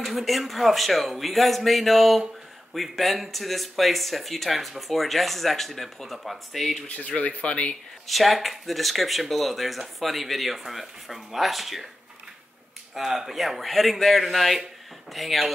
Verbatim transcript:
To an improv show. You guys may know we've been to this place a few times before. Jess has actually been pulled up on stage, which is really funny. Check the description below. There's a funny video from it from last year. Uh, but yeah, we're heading there tonight to hang out with